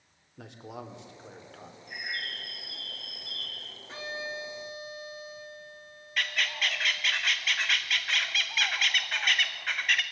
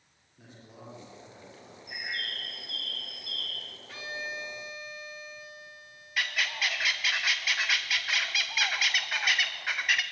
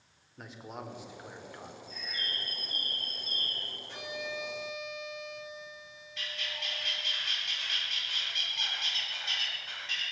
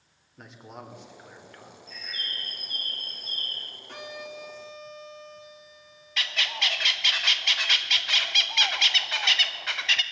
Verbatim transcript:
Nice glove. Go ahead and cut.